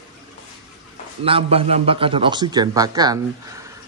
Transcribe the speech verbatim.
nambah-nambah kadar oksigen, bahkan